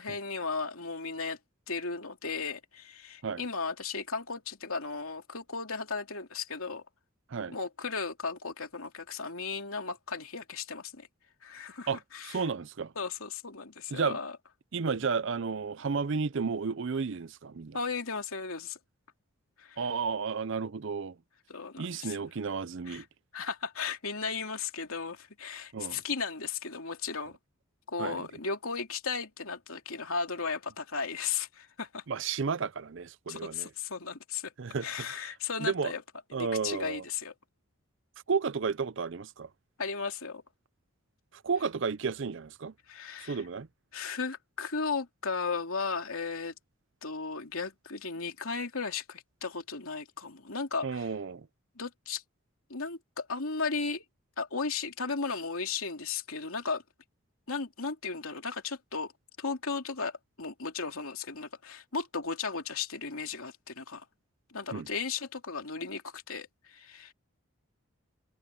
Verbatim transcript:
辺にはもうみんなやってるので、はい。今私観光地っていうかあの空港で働いてるんですけど、はい。もう来る観光客のお客さんみんな真っ赤に日焼けしてますね。あ、そうなんですか。そうそうそうなんですじゃあ、よ。今、じゃあ、あの、浜辺にいてもう泳いでるんですか、みんな。泳いでます、泳いでます。ああ、なるほど。そうないいっすね、んです。沖縄済み。みんな言いますけど、好うん。きなんですけど、もちろん。こう、はい。旅行行きたいってなった時のハードルはやっぱ高いです。まあ、島だからね、そこそうそう、ではね。そうなんですよ。そうなったらやっでも、ぱ陸地がいいうん、ですよ。福岡とか行ったことありますか？ありますよ。福岡とか行きやすいんじゃないですか？そうでもない？福岡は、えーっと、逆ににかいぐらいしか行ったことないかも。なんか、うん。どっち、なんかあんまり、あ、美味しい、食べ物も美味しいんですけど、なんか、なん、なんて言うんだろう。なんかちょっと、東京とかももちろんそうなんですけど、なんか、もっとごちゃごちゃしてるイメージがあって、なんか、なんだろう、うん。電車とかが乗りにくくて、